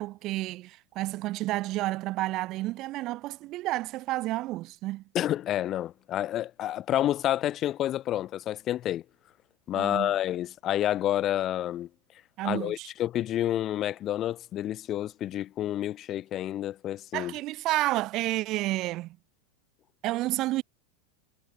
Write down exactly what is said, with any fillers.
porque com essa quantidade de hora trabalhada aí não tem a menor possibilidade de você fazer almoço, né? É, não. A, a, pra almoçar até tinha coisa pronta, eu só esquentei. Hum, Mas aí agora, à à noite que noite. eu pedi um McDonald's delicioso, pedi com um milkshake ainda, foi assim. Aqui me fala, é, é um sanduíche.